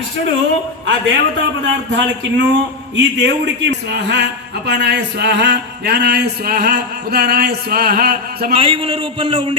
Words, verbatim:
కృష్ణుడు ఆ దేవతా పదార్థాలకిన్ను ఈ దేవుడికి స్వాహ, అపానాయ స్వాహ, జ్ఞానాయ స్వాహ, ఉదానాయ స్వాహ సమాయువుల రూపంలో ఉండి